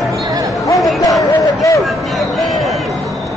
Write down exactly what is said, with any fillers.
Hold it down, hold it down.